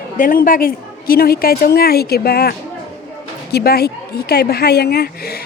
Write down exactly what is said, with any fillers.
Dalang bagay kino hikay to nga hikiba kiba hikai bahaya nga